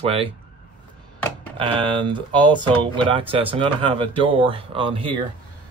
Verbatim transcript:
way. And also with access, I'm going to have a door on here